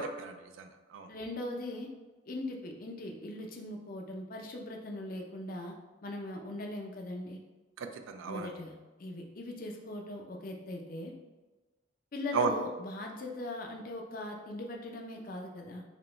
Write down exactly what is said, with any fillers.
చెప్తారండి నిజంగా. అవును. రెండవది ఇంటిపి ఇంటి ఇల్లు చిమ్ముకోవటం, పరిశుభ్రతను లేకుండా మనం ఉండలేము కదండీ! ఖచ్చితంగా. అవునండి. మొదటగా ఇవి. ఇవి చేసుకోవటం ఒక ఎత్తైతే, పిల్లలు అవును. బాధ్యత అంటే ఒక తిండి పెట్టడమే కాదు కదా!